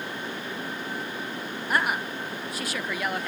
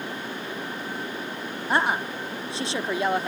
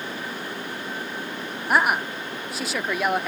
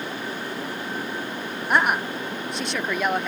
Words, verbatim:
Uh-uh. She shook her yellow head.